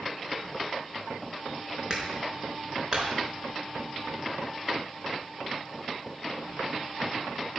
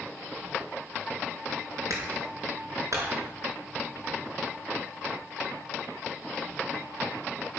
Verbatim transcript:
(no speech)